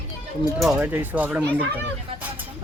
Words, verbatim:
તો મિત્રો હવે જઈશું આપણે મંદિર તરફ.